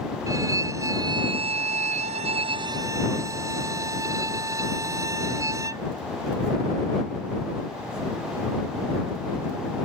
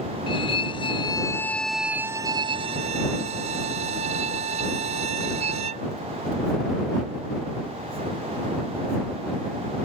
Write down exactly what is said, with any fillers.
(no speech)